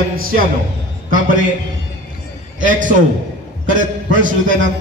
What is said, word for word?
Ciano, Company X O, Cadet First Lieutenant